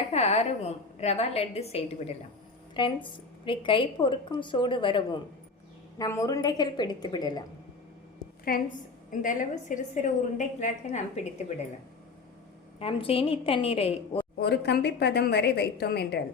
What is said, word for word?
ஆறுவோம். ரவா லட்டு செய்து விடலாம். ஃப்ரெண்ட்ஸ், இப்படி கை பொறுக்கும் சூடு வரவும் நாம் உருண்டைகள் பிடித்து விடலாம். ஃப்ரெண்ட்ஸ், இந்த அளவு சிறு சிறு உருண்டைகளாக நாம் பிடித்து விடலாம். நாம் ஜீனி தண்ணீரை ஒரு கம்பி பதம் வரை வைத்தோம் என்றால்